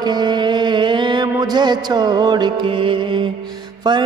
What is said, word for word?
के मुझे छोड़ के।